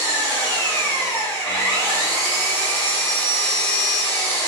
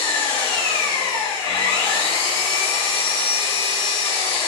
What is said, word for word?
(no speech)